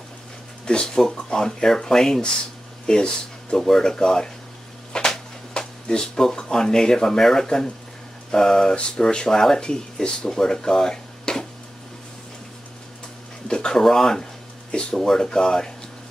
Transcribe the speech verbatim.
This book on airplanes is the Word of God. This book on Native American uh, spirituality is the Word of God. The Quran is the Word of God.